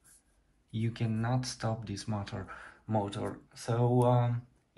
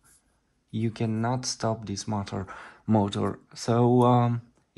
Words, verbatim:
You cannot stop this motor motor. So um